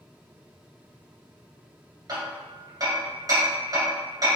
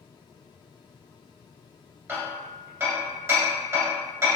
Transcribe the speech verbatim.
(no speech)